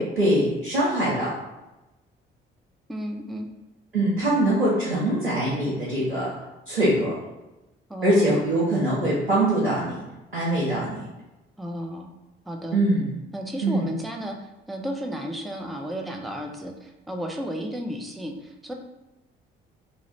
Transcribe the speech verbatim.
被伤害到。嗯嗯。嗯，它们能够承载你的这个脆弱，而且哦。有可能会帮助到你，安慰到你。哦，好的。嗯，呃，其实我们嗯。家呢，呃，都是男生啊，我有两个儿子，呃，我是唯一的女性，所